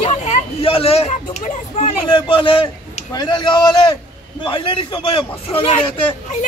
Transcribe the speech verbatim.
దుమ్ములే పోలే వైరల్ కావాలి. నువ్వు హైలైట్ ఇష్టం పోయా మస్తు అయితే